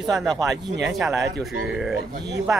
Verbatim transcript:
计算的话，一年下来就是一万